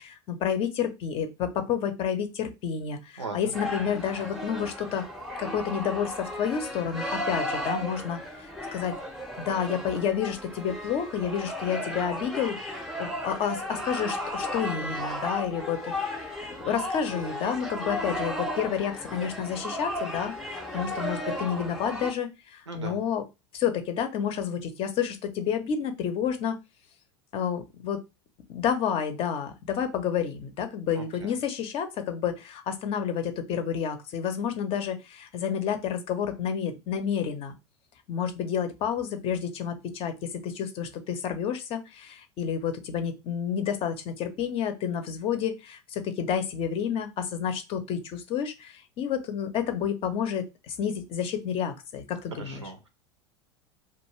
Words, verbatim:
Ну, проявить терпение, попробовать проявить терпение. А если, Ладно. например, даже вот, ну, вот что-то, какое-то недовольство в твою сторону, опять же, да, можно сказать, да, я, по- я вижу, что тебе плохо, я вижу, что я тебя обидел, а, а- а скажи, что, что именно, да, или вот расскажи, да, ну, как бы, опять же, вот первая реакция, конечно, защищаться, да, потому что, может быть, ты не виноват даже, Ну да. но все-таки, да, ты можешь озвучить, я слышу, что тебе обидно, тревожно, э, вот давай, да, давай поговорим, да, как бы и вот Окей. не защищаться, как бы останавливать эту первую реакцию, и, возможно, даже замедлять разговор наме- намеренно. Может быть, делать паузы, прежде чем отвечать, если ты чувствуешь, что ты сорвешься, или вот у тебя нет- недостаточно терпения, ты на взводе, все-таки дай себе время осознать, что ты чувствуешь, и вот э, это будет поможет снизить защитные реакции, как ты думаешь? Хорошо.